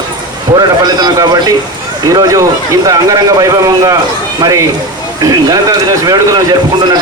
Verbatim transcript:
పోరాట ఫలితమే కాబట్టి ఈరోజు ఇంత అంగరంగ వైభవంగా మరి గణతంత్ర దినోత్సవ వేడుకలను జరుపుకుంటున్న